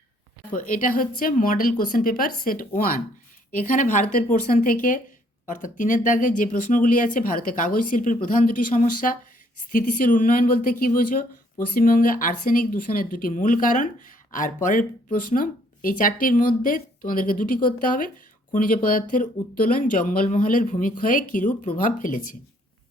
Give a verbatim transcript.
দেখো এটা হচ্ছে model question paper set one. এখানে ভারতের পোর্শন থেকে অর্থাৎ তিনের দাগে যে প্রশ্নগুলি আছে, ভারতে কাগজ শিল্পের প্রধান দুটি সমস্যা, স্থিতিশীল উন্নয়ন বলতে কী বোঝো, পশ্চিমবঙ্গে আর্সেনিক দূষণের দুটি মূল কারণ। আর পরের প্রশ্ন, এই চারটির মধ্যে তোমাদেরকে দুটি করতে হবে, খনিজ পদার্থের উত্তোলন জঙ্গলমহলের ভূমিক্ষয়ে কীরূপ প্রভাব ফেলেছে।